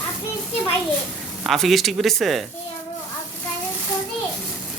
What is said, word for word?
আফি stick বাইরে আফি stick বেরিয়েছে